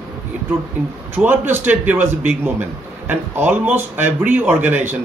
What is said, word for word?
in, throughout the state there was a big movement, and almost every organization,